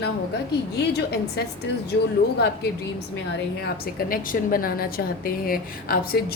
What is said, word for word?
होगा कि ये जो एंसेस्टर्स, जो लोग आपके ड्रीम्स में आ रहे हैं, आपसे कनेक्शन बनाना चाहते हैं, आपसे